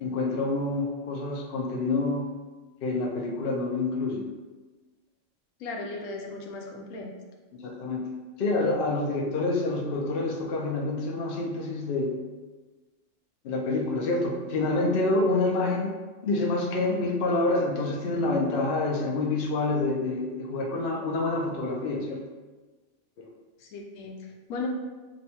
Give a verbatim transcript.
encuentra uno cosas, contenido que en la película no lo incluye. Claro, la idea es mucho más compleja esto. Exactamente. Sí, a, a los directores y a los productores les toca finalmente hacer una síntesis de, de la película, ¿cierto? Finalmente una imagen dice más que mil palabras, entonces tienen la ventaja de ser muy visuales, de, de- de jugar con una, una buena fotografía, ¿cierto? Pero Sí. Bueno,